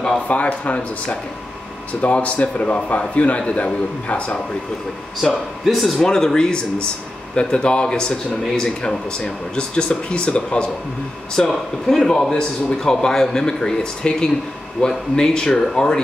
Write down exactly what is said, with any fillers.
about five times a second. So dogs sniff at about five. If you and I did that, we would pass out pretty quickly. So this is one of the reasons that the dog is such an amazing chemical sampler, just, just a piece of the puzzle. Mm-hmm. So the point of all this is what we call biomimicry. It's taking what nature already